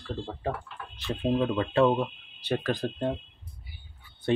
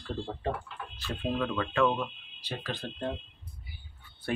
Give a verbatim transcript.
इसका दुपट्टा शिफॉन का दुपट्टा होगा, चेक कर सकते हैं आप।